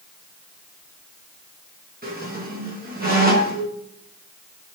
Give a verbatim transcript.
(no speech)